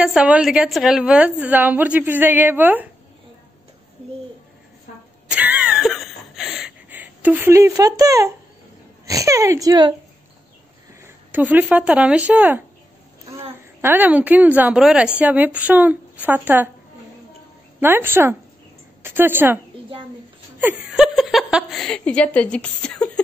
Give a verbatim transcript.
Savolga chiqilib, zambur chipishdagi bu. Tufli fata. Hejo. Tufli fata ramesho. Nada mumkin zambroy Rossiya mepushan fata. Naipushan? Tutacham. Ija mepushan. Ija Tojikiston.